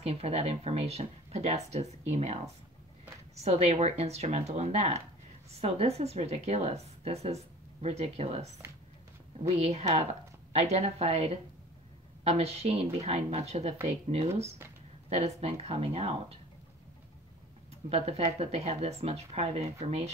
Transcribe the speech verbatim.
asking for that information, Podesta's emails. So they were instrumental in that. So this is ridiculous. This is ridiculous. We have identified a machine behind much of the fake news that has been coming out. But the fact that they have this much private information